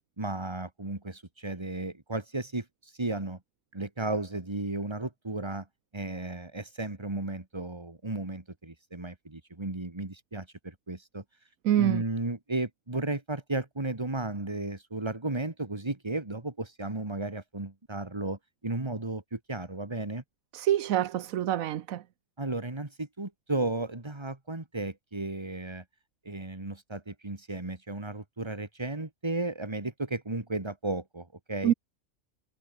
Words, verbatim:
ma comunque succede qualsiasi f siano le cause di una rottura, ehm, è sempre un momento un momento triste, mai felice, quindi mi dispiace per questo. Mh. Mhmm, e vorrei farti alcune domande sull'argomento, così che dopo possiamo magari affrontarlo in un modo più chiaro, va bene? Sì, certo, assolutamente. Allora, innanzitutto da quant'è che, ehm, non state più insieme? C'è una rottura recente? Ehm, mi hai detto che comunque è da poco, Mh. okay?